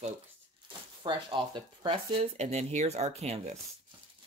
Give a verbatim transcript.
folks. Fresh off the presses. And then here's our canvas.